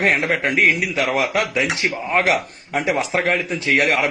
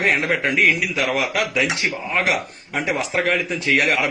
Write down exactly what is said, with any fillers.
ఎండబెట్టండి. ఎండిన తర్వాత దంచి బాగా అంటే వస్త్రగాళితం చేయాలి.